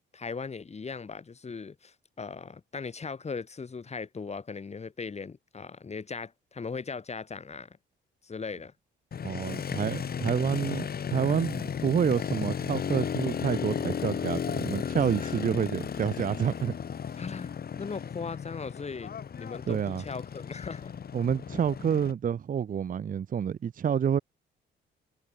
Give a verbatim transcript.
台湾也一样吧，就是呃，当你翘课的次数太多啊，可能你会被连啊、呃，你的家他们会叫家长啊之类的。哦，台台湾台湾不会有什么翘课次数太多才叫家长，我们翘一次就会有叫家长。那么夸张哦，所以你们都不翘课吗？我们翘课的后果蛮严重的，一翘就会